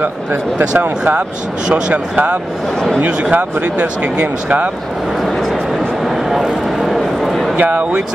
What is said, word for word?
Τεσσάρων hubs, social hub, music hub, readers και games hub, για which